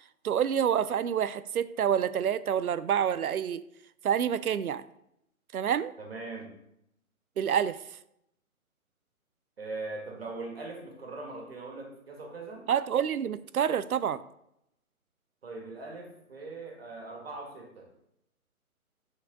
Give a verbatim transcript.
تقول لي هو في انهي واحد، ستة ولا ثلاثة ولا أربعة ولا أي، في انهي مكان يعني. تمام. تمام. الألف. آه طب لو الألف متكررة مرتين أقول لك في كذا وكذا؟ اه تقول لي اللي متكرر طبعا. طيب الألف في آه أربعة وستة.